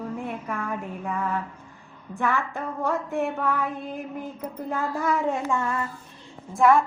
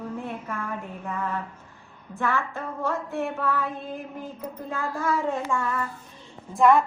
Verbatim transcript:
काढिला जात होते बाई मी कपिला धारला जात